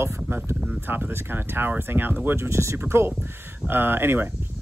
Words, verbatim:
I'm up on the top of this kind of tower thing out in the woods, which is super cool. Uh, anyway.